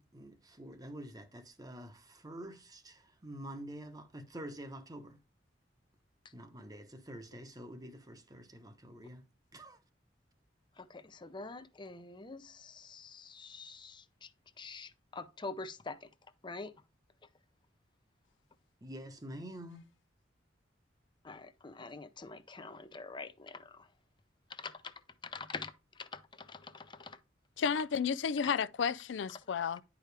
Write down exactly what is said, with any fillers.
for that. What is that? That's the first Monday of uh, Thursday of October. Not Monday. It's a Thursday, so it would be the first Thursday of October. Yeah. Okay, so that is October second, right? Yes, ma'am. All right, I'm adding it to my calendar right now. Jonathan, you said you had a question as well.